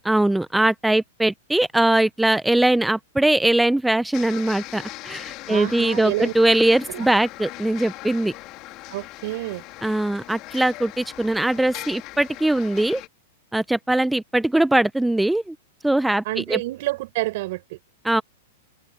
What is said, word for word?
అవును. ఆ టైప్ పెట్టి ఆహ్, ఇట్లా ఎలైన్ అప్పుడే ఎలైన్ ఫ్యాషన్ అనమాట. ఏది ఆహా! ఇదొక ఎలైన్ ట్వెల్వ్ ఇయర్స్ బ్యాక్ నేను చెప్పింది. ఓకే. ఆ! అట్లా కుట్టించుకున్నాను. ఆ డ్రెస్ ఇప్పటికి ఉంది. ఆహ్, చెప్పాలంటే ఇప్పటికి కూడా పడుతుంది. So, happy. అంటే ఎప్ ఇంట్లో కుట్టారు కాబట్టి. ఆ!